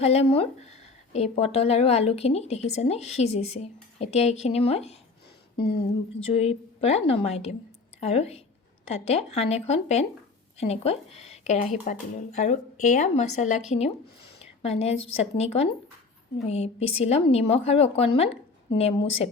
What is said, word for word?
ফালে মোৰ এই পটল আৰু আলুখিনি দেখিছেনে সিজিছে। এতিয়া এইখিনি মই জুইৰ পৰা নমাই দিম আৰু তাতে আন এখন পেন এনেকৈ কেৰাহী পাতি ল'লোঁ আৰু এয়া মছলাখিনিও মানে চাটনিকণ পিচি ল'ম, নিমখ আৰু অকণমান নেমু চেপি